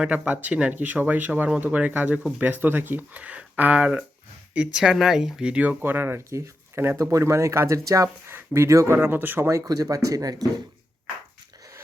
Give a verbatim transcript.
এটা পাচ্ছি না আর কি, সবাই সবার মতো করে কাজে খুব ব্যস্ত থাকি আর ইচ্ছা নাই ভিডিও করার আর কি, কারণ এত পরিমাণে কাজের চাপ ভিডিও করার মতো সময় খুঁজে পাচ্ছি না আর কি।